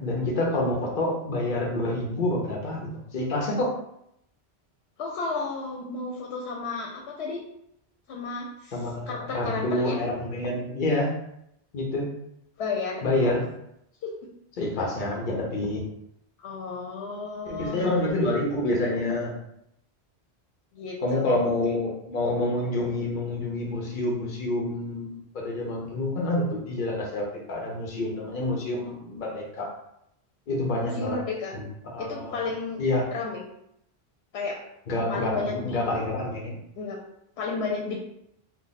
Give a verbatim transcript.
Dan kita kalau mau foto bayar dua ribu atau berapa gitu. Seikhlasnya kok. Oh kalau mau foto sama apa tadi? Sama, sama karakter-karakternya? Iya, gitu. Bayar? Bayar. Seikhlasnya aja tapi. Oh. Ya, biasanya orang berarti dua ribu biasanya. Gitu. Kamu kalau mau mau mengunjungi mengunjungi museum-museum pada zaman dulu kan ada tuh di Jalan Asia Afrika ada museum namanya Museum Merdeka. Itu banyak banget. Uh, itu paling iya. ramai. Kayak enggak enggak enggak paling ramai. Enggak, paling banyak di